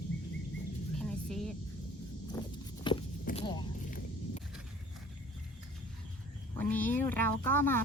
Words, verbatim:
Can I see it? Yeah. วันนี้เราก็มา